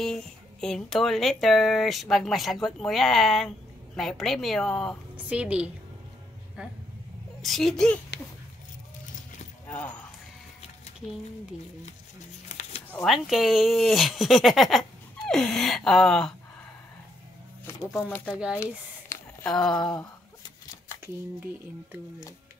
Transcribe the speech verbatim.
into letters. Pag masagot mo yan, may premyo. C D. Huh? C D? Oh. Candy. one K. Oh. Upang mata guys. Oh. Candy into